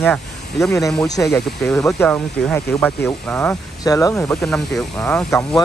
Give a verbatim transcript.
nha. Giống như này mua xe vài chục triệu thì bớt cho một triệu, hai triệu, ba triệu đó. Xe lớn thì bớt cho năm triệu đó, cộng với